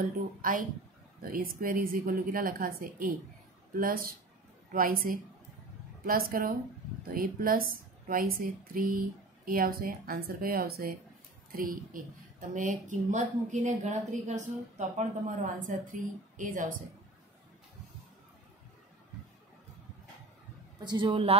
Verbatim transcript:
To आई, तो ए square is equal to कितना लखा से ए प्लस ट्वाइस ए प्लस करो तो ए प्लस ट्वाइस ए थ्री ए आवशे। आंसर कयो आवशे थ्री ए। तमे किंमत मूकीने गणतरी करशो तो पण तमारो आंसर थ्री ए ज आवशे। पछी जो लास्ट